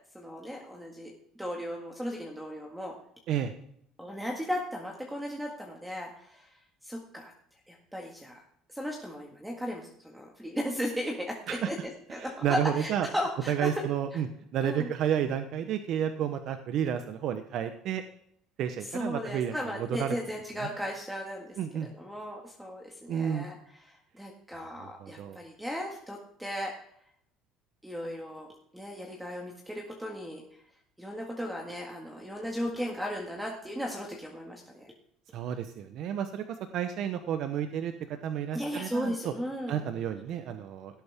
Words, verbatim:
そのね、同じ同僚も、その時期の同僚も、ええ。同じだった、全く同じだったので、そっかって、やっぱりじゃあ、その人も今ね、彼もそのフリーランスで今やってるんですけど。なるほど、じゃあ、お互いその、うん、なるべく早い段階で契約をまたフリーランスの方に変えて、正社員からまたフリーそうです。まあまあ、ランスに戻らね、全然れたんですね。違う会社なんですけれうんうん。ども、そうですうん。ね。なんなるか、やっぱほど。りね、人っていろいろね、やりがいを見つけることに、いろんなことがね、あの、いろんな条件があるんだなっていうのはその時思いましたね。そうですよね。まあ、それこそ会社員の方が向いてるって方もいらっいやいや、しゃれば、そうですよ。そう、あなたのうん。ようにね、あの